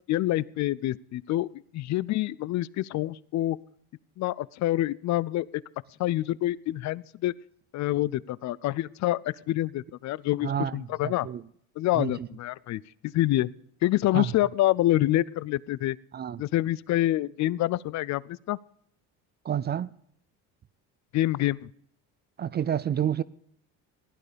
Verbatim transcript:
Real life पे based थी। तो ये भी मतलब इसके सॉन्ग्स को इतना अच्छा और इतना मतलब एक अच्छा यूजर को इनहेंस्ड वो देता था, काफी अच्छा एक्सपीरियंस देता था यार, जो भी उसको हाँ सुनता था ना एग्जैक्टली। मजा आ जी जी। जाता था यार भाई। इसीलिए क्योंकि सब उससे हाँ अपना मतलब रिलेट कर लेते थे। हाँ। जैसे अभी इसका ये गेम गाना सुना है क्या आपने इसका? कौन सा? Game game. आखिर तरह से दूर से।